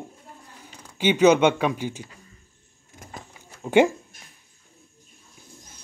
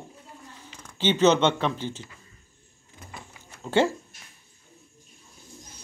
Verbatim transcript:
keep your work completed. Okay.